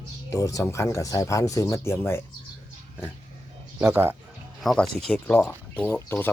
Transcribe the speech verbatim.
ตัวสำคัญกับสายพานซื้อมาเตรียมไว้แล้วก็เขาก็สิเช็คล้อตัวตัว